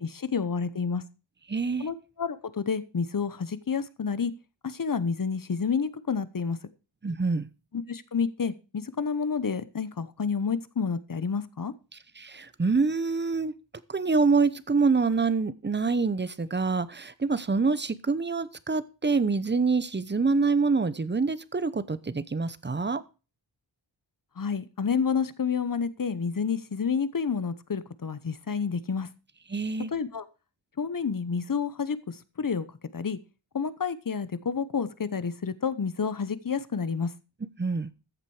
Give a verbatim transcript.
びっしり覆われています。へえ。この毛があることで水を弾きやすくなり、足が水に沈みにくくなっています。うんうん。こういう仕組みって身近なもので何か他に思いつくものってありますか？うーん、特に思いつくものはなんないんですが、ではその仕組みを使って水に沈まないものを自分で作ることってできますか？はい、アメンボの仕組みを真似て水に沈みにくいものを作ることは実際にできます。へえ。例えば、表面に水を弾くスプレーをかけたり、細かい毛や凸凹をつけたりすると水を弾きやすくなります。うんうん。